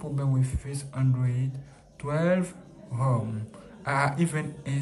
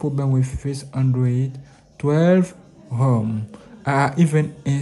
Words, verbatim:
problem with Face Android twelve Home. I even